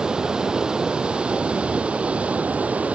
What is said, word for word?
(no speech)